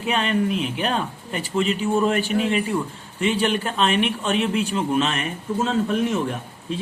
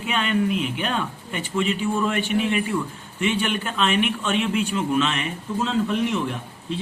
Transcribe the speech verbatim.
के आयन नहीं है क्या, H पॉजिटिव और H नेगेटिव, तो ये जल के आयनिक और ये बीच में गुणा है तो गुणनफल नहीं हो गया।